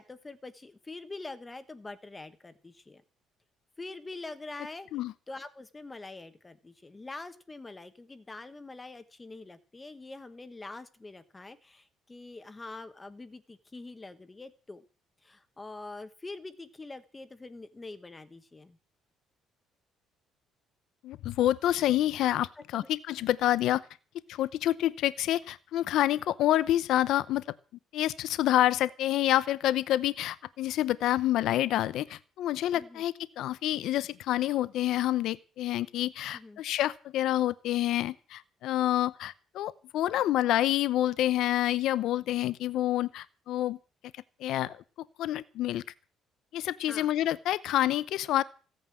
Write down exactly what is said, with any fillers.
तो फिर पची फिर भी लग रहा है तो बटर ऐड कर दीजिए। फिर भी लग रहा है अच्छा। तो आप उसमें मलाई ऐड कर दीजिए। लास्ट में मलाई, क्योंकि दाल में मलाई अच्छी नहीं लगती है, ये हमने लास्ट में रखा है कि हाँ, अभी भी तीखी ही लग रही है तो। और फिर भी तीखी लगती है तो फिर न नहीं बना दीजिए। वो तो सही है, आपने काफ़ी कुछ बता दिया कि छोटी-छोटी ट्रिक से हम खाने को और भी ज़्यादा मतलब टेस्ट सुधार सकते हैं, या फिर कभी-कभी आपने जैसे बताया हम मलाई डाल दें, तो मुझे हुँ, लगता हुँ, है कि काफ़ी जैसे खाने होते हैं हम देखते हैं कि हुँ, हुँ, शेफ़ वग़ैरह होते हैं, अ, तो वो ना मलाई बोलते हैं या बोलते हैं कि वो वो क्या कहते हैं कोकोनट मिल्क, ये सब चीज़ें हाँ। मुझे लगता है खाने के स्वाद